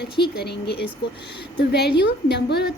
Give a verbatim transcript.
ही करेंगे इसको। तो वैल्यू नंबर